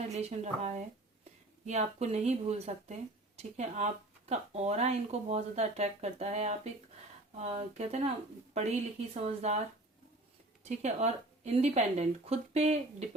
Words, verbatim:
Relation रहा है ये आपको नहीं भूल सकते, ठीक है। आपका ऑरा इनको बहुत ज़्यादा अट्रैक्ट करता है। आप एक आ, कहते हैं ना पढ़ी लिखी समझदार, ठीक है, और इंडिपेंडेंट, खुद पे